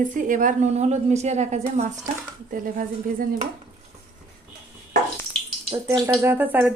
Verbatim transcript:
এবার নুন হলুদ মিশিয়ে রাখা যে মাছটা তেলে ভাজি ভেজে নেব। তো তেলটা যাতে চারিদিকে